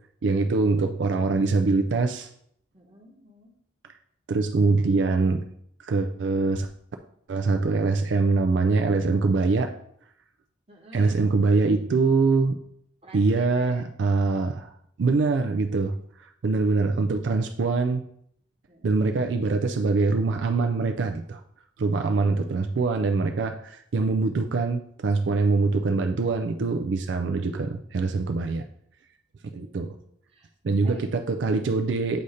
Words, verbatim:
yang itu untuk orang-orang disabilitas. Terus kemudian ke, ke salah satu L S M namanya L S M Kebaya. L S M Kebaya itu dia uh, benar gitu, benar-benar untuk transpuan, dan mereka ibaratnya sebagai rumah aman mereka gitu, rumah aman untuk transpuan, dan mereka yang membutuhkan transpuan yang membutuhkan bantuan itu bisa menuju ke L S M Kebaya itu. Dan juga kita ke Kali Code